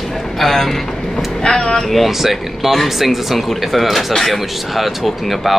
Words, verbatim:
Um, Hang on. One second. Mum sings a song called If I Met Myself Again, which is her talking about